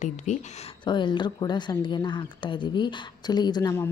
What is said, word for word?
ಇದ್ವಿ. ಸೊ ಎಲ್ಲರೂ ಕೂಡ ಸಂಡಿಗೆನ ಹಾಕ್ತಾಯಿದ್ದೀವಿ. ಆ್ಯಕ್ಚುಲಿ ಇದು ನಮ್ಮ